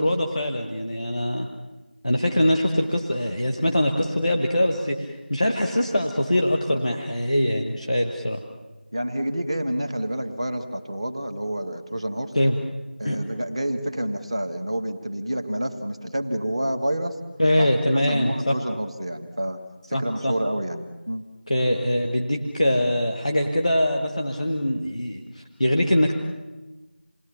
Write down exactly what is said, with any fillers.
الوضع فعلا يعني انا انا فاكر ان انا شفت القصه، يعني سمعت عن القصه دي قبل كده، بس مش عارف، حاسسها اساطير اكتر ما هي حقيقيه، يعني مش عارف بصراحه. يعني هي دي جايه منها، خلي بالك، الفيروس بتاع الوضع اللي هو تروجان هورس، فاهم آه، ده جا- جاي الفكره من نفسها. يعني هو بي- انت بيجي لك ملف مستخبي جواه فيروس، اوكي تمام بيسموه تمام تروجان صح هورس يعني، ففكره صح مشهوره قوي صح. يعني. مم. اوكي آه، بيديك آه، حاجه كده مثلا عشان ي- يغريك انك